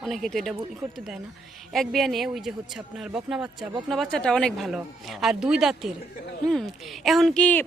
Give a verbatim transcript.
অনেকে তো এটা ই করতে দেয় না। এক বিয়ানে ওই যে হচ্ছে আপনার বকনা বাচ্চা, বকনা বাচ্চাটা অনেক ভালো, আর দুই দাঁতের। হুম এখন কি